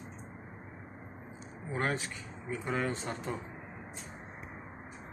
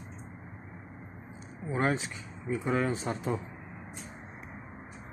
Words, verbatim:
Уральский, микрорайон Сартов.